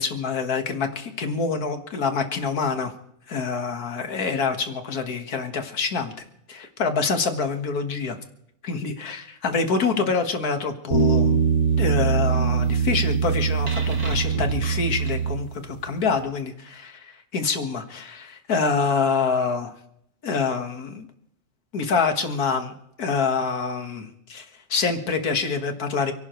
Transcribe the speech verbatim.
insomma, che, macch- che muovono la macchina umana, eh, era insomma qualcosa di chiaramente affascinante. Poi era abbastanza bravo in biologia, quindi avrei potuto, però insomma era troppo eh, difficile. Poi fece, ho fatto anche una scelta difficile e comunque poi ho cambiato, quindi insomma eh, ehm, mi fa insomma ehm, sempre piacere per parlare